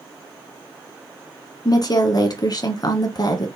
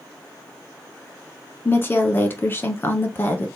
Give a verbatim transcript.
Mitya laid Grushenka on the bed